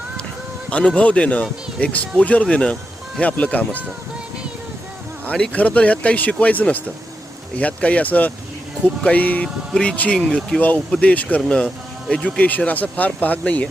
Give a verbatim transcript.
अनुभव देणं, एक्सपोजर देणं हे आपलं काम असतं. आणि खरं तर ह्यात काही शिकवायचं नसतं. ह्यात काही असं खूप काही प्रीचिंग किंवा उपदेश करणं, एज्युकेशन असं फार भाग नाही आहे.